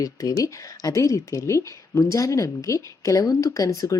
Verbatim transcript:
ಇರ್ತೀವಿ. ಅದೇ ರೀತಿಯಲ್ಲಿ ಮುಂಜಾನೆ ನಮಗೆ ಕೆಲವೊಂದು ಕನಸುಗಳು